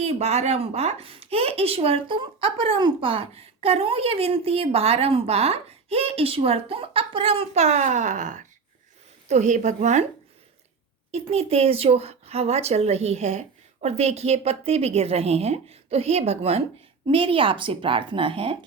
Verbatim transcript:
बारंबार, हे ईश्वर तुम अपरंपार। करूं ये विनती बारंबार, हे ईश्वर तुम अपरंपार। तो हे भगवान, इतनी तेज जो हवा चल रही है और देखिए पत्ते भी गिर रहे हैं, तो हे भगवान मेरी आपसे प्रार्थना है